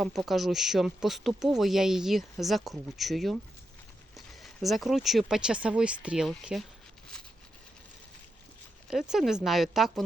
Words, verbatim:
Вам покажу, що поступово я її закручую. Закручую по часовій стрілці. Це, не знаю, так воно